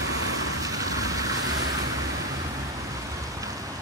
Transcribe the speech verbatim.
(no speech)